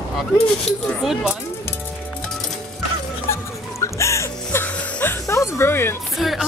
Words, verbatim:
Okay. This is a good one. That was brilliant. So, um,